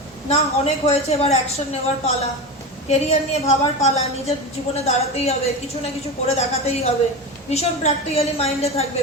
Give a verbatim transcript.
না অনেক হয়েছে, এবার অ্যাকশন নেওয়ার পালা, কেরিয়ার নিয়ে ভাবার পালা, নিজের জীবনে দাঁড়াতেই হবে, কিছু না কিছু করে দেখাতেই হবে, ভীষণ প্র্যাকটিক্যালি মাইন্ডে থাকবে।